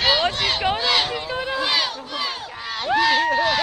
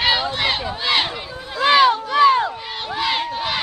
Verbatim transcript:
Oh, she's going up, she's going up.